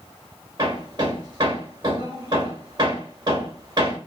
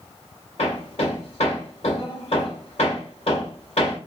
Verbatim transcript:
(no speech)